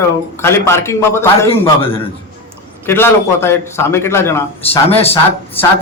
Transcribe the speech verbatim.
ખાલી પાર્કિંગ બાબતે પાર્કિંગ બાબતે કેટલા લોકો હતા? સામે કેટલા જણા? સામે સાત સાત